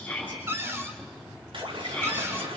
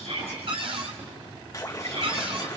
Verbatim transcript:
(no speech)